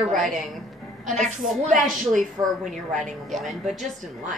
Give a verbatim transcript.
writing. An actual woman. Especially for when you're writing a woman, yeah. but just in life.